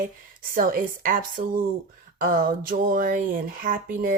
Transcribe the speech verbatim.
So it's absolute uh, joy and happiness.